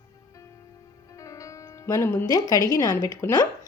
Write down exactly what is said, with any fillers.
మనం ముందే కడిగి నానబెట్టుకున్న